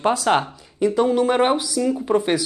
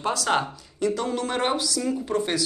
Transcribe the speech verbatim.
passar. Então o número é o cinco, professor.